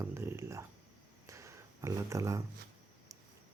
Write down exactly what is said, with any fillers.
আলহামদুলিল্লাহ। আল্লাহ তাআলা